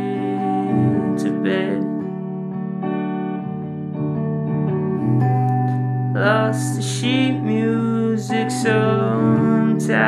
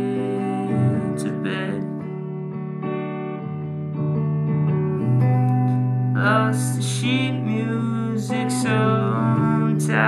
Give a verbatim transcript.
to bed. Lost the sheet music sometimes.